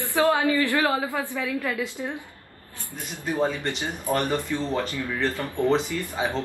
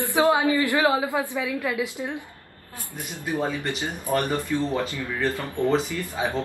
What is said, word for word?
So unusual, all of us wearing traditional. This is Diwali bitches. All of you watching videos from overseas, I hope